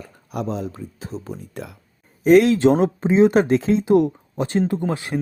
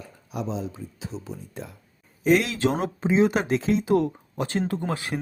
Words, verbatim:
আবাল বৃদ্ধ বনিতা। এই জনপ্রিয়তা দেখেই তো অচিন্ত্য কুমার সেন